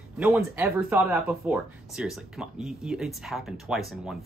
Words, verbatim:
No one's ever thought of that before. Seriously, come on. You, you, it's happened twice in one